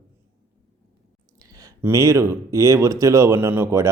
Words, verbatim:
మీరు ఏ వృత్తిలో ఉన్నను కూడా